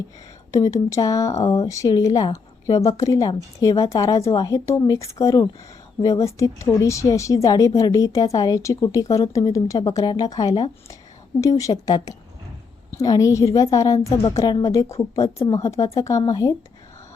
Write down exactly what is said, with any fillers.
तुम्ही तुमच्या शेळीला किंवा बकरीला हिरवा चारा जो आहे तो मिक्स करून व्यवस्थित थोडीशी अशी जाडी भरडी त्या चाऱ्याची कुटी करून तुम्ही तुमच्या बकऱ्यांना खायला देऊ शकतात. आणि हिरव्या चाऱ्यांचं बकऱ्यांमध्ये खूपच महत्त्वाचं काम आहे.